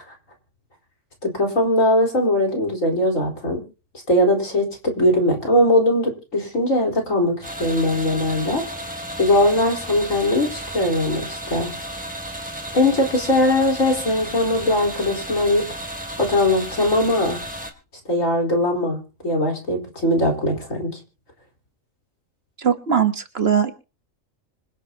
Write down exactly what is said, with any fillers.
İşte kafamı dağılırsa moralim düzeliyor zaten. İşte ya da dışarı çıkıp yürümek. Ama modum düşünce evde kalmak istiyorum ben genelde. Zorlarsam kendimi çıkıyorum işte. En çok işe yarayan şey sanki ama bir arkadaşıma gidip o da anlatacağım ama işte yargılama diye başlayıp içimi dökmek sanki. Çok mantıklı.